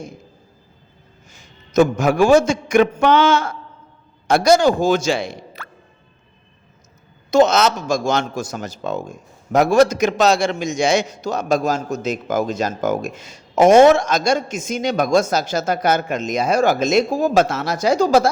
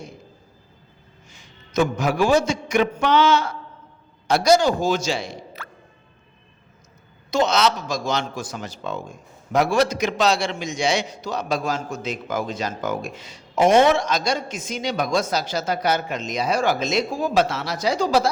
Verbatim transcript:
तो भगवत कृपा अगर हो जाए तो आप भगवान को समझ पाओगे। भगवत कृपा अगर मिल जाए तो आप भगवान को देख पाओगे, जान पाओगे। और अगर किसी ने भगवत साक्षात्कार कर लिया है और अगले को वो बताना चाहे तो बता